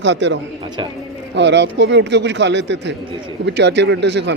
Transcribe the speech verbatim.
खाते रहो। अच्छा। हाँ, रात को भी उठ के कुछ खा लेते थे, तो चार चार घंटे से खाना